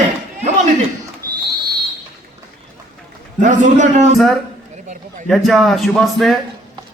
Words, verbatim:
sir याच्या शुभास्ते